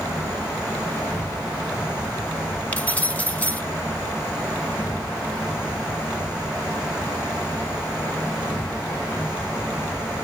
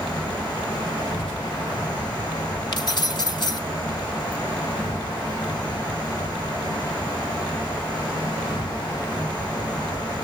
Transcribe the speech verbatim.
(no speech)